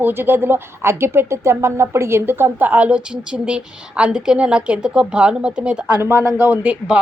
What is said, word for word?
పూజ గదిలో అగ్గిపెట్టి తెమ్మన్నప్పుడు ఎందుకంత ఆలోచించింది? అందుకనే నాకు ఎందుకో భానుమతి మీద అనుమానంగా ఉంది.